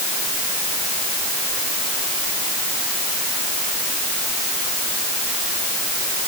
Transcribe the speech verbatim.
(no speech)